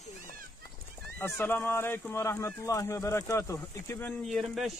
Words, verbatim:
Esselamu Aleyküm ve Rahmetullahi ve Berekatuhu. iki bin yirmi beş